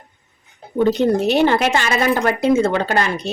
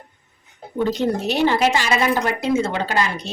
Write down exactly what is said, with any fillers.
ఉడికింది. నాకైతే అరగంట పట్టింది ఇది ఉడకడానికి.